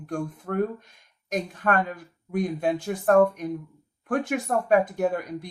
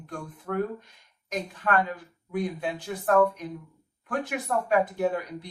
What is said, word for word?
go through and kind of reinvent yourself and put yourself back together and be